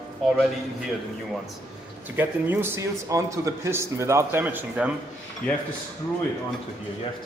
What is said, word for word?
already in here, the new ones. To get the new seals onto the piston without damaging them, you have to screw it onto here. You have